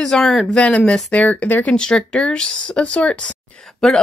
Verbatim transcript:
These aren't venomous, they're they're constrictors of sorts. But